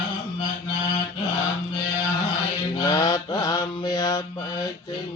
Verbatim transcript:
มนาธรรมเมหัยนาธรรมเมปะจิ